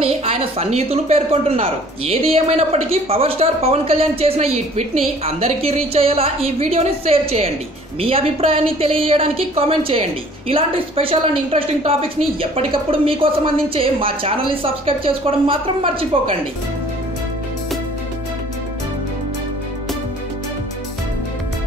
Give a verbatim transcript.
ఆయన సన్నిహితులు పేర్కొంటున్నారు. ఏది ఏమైనప్పటికీ పవర్ స్టార్ పవన్ కళ్యాణ్ చేసిన ఈ ట్వీట్ ని అందరికీ రీచ్ అయ్యేలా ఈ వీడియోని షేర్ చేయండి. మీ అభిప్రాయాన్ని తెలియజేయడానికి కామెంట్ చేయండి. ఇలాంటి స్పెషల్ అండ్ ఇంట్రెస్టింగ్ టాపిక్స్ ని ఎప్పటికప్పుడు మీకోసం అందించే మా ఛానల్ ని సబ్స్క్రైబ్ చేసుకోవడం మాత్రం మర్చిపోకండి.